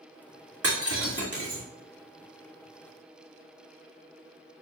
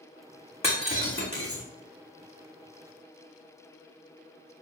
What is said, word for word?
(no speech)